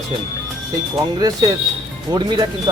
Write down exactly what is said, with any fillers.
সেই কংগ্রেসের কর্মীরা কিন্তু